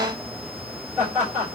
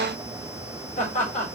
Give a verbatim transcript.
(no speech)